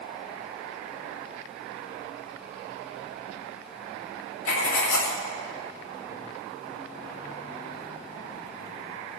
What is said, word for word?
(no speech)